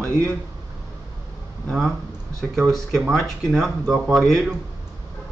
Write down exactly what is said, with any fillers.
Aí, né? Esse aqui é o schematic, né, do aparelho.